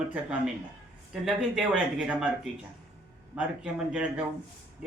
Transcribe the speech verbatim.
स्वामींना तर लगेच देवळात गेला मारुतीच्या मारुतीच्या मंदिरात जाऊन